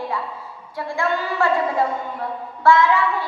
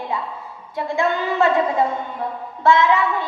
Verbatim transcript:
जगदंब जगदंब बारा